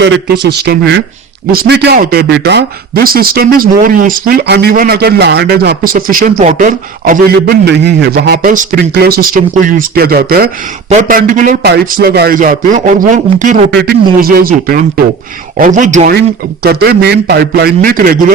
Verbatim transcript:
Director system है, उसमें क्या होता है बेटा, this system is more useful uneven अगर लैंड है जहां पे सफिशिएंट वाटर अवेलेबल नहीं है, वहां पर स्प्रिंकलर सिस्टम को यूज किया जाता है। परपेंडिकुलर पाइप्स लगाए जाते हैं और वो उनके रोटेटिंग नोजल्स होते हैं ऑन टॉप, और वो ज्वाइन करते हैं मेन पाइपलाइन में एक रेगुलर